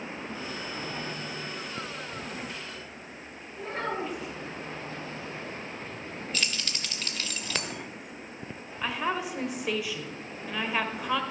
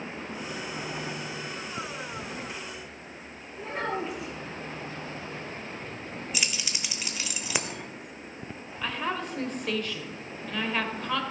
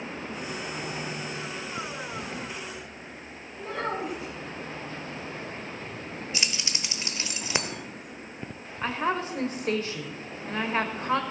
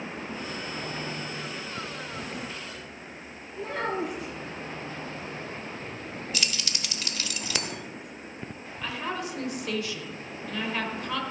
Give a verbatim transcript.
I have a sensation, and I have confidence.